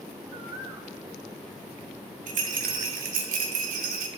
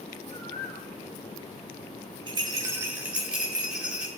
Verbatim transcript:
(no speech)